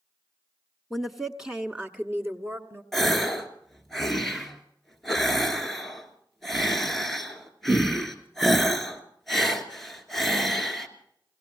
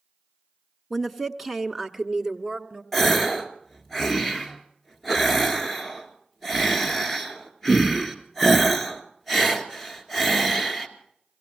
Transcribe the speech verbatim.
When the fit came, I could neither work nor...